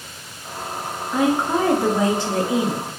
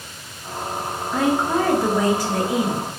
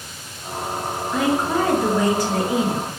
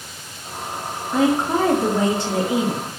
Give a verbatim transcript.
I inquired the way to the inn.